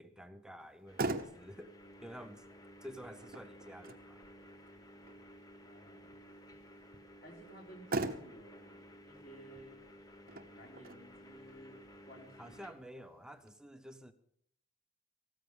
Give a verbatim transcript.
点尴尬，因为是因为他们最终还是算你家人嘛。还是他跟政府有一些难言之关系？好像没有，他只是就是